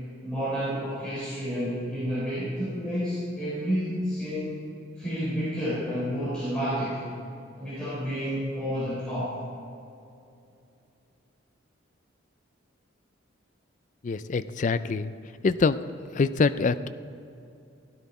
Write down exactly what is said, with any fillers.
modern, occasional in a way that makes every scene feel bigger and more dramatic without being over the top. Yes, exactly. It's the it's that uh,